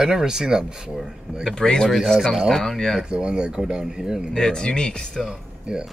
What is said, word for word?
I've never seen that before. Like the braids where it just comes now, down, yeah. Like the ones that go down here. And yeah, it's around. Unique still. Yeah.